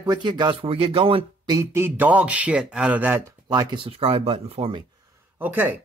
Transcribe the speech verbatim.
with you guys before we get going. Beat the dog shit out of that like and subscribe button for me. Okay.